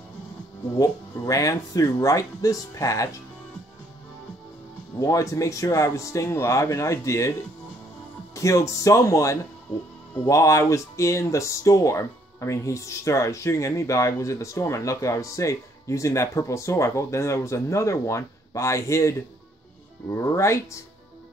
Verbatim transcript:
ran through right this patch. Wanted to make sure I was staying alive, and I did. Killed someone while I was in the storm. I mean, he started shooting at me, but I was in the storm, and luckily I was safe using that purple assault rifle. Then there was another one, but I hid right